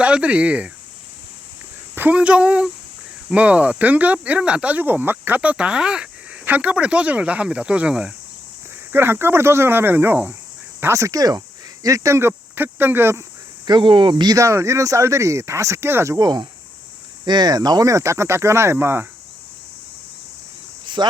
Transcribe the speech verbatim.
딸들이 품종 뭐 등급 이런 거 안 따지고 막 갖다 다 한꺼번에 도정을 다 합니다. 도정을. 그래 한꺼번에 도정을 하면은요 다 섞여요. 일 등급 특등급 그리고 미달 이런 쌀들이 다 섞여 가지고 예 나오면 따끈따끈하게 막 쌀